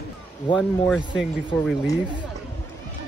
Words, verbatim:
One more thing before we leave.